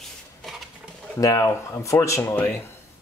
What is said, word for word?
Now, unfortunately,